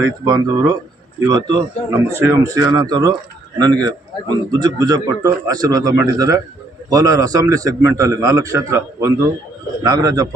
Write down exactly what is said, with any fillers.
ರೈತ ಬಾಂಧವರು ಇವತ್ತು ನಮ್ಮ ಸಿ ಎಂ ಶ್ರೀನಾಥ್ ಅವರು ನನಗೆ ಒಂದು ಭುಜಕ್ಕೆ ಭುಜ ಕೊಟ್ಟು ಆಶೀರ್ವಾದ ಮಾಡಿದ್ದಾರೆ. ಕೋಲಾರ ಅಸೆಂಬ್ಲಿ ಸೆಗ್ಮೆಂಟಲ್ಲಿ ನಾಲ್ಕು ಕ್ಷೇತ್ರ, ಒಂದು ನಾಗರಾಜಪ್ಪ